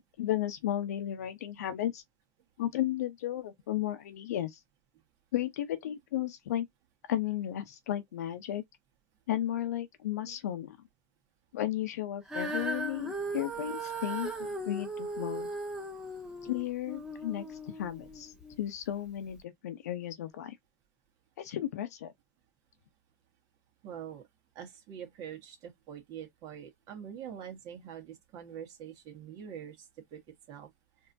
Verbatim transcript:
Even a small daily writing habits open the door for more ideas. Creativity feels like, I mean, less like magic and more like a muscle now. When you show up regularly, your brain stays in creative mode. Clear connects habits to so many different areas of life. It's impressive. Well, as we approach the fortieth part, I'm realizing how this conversation mirrors the book itself.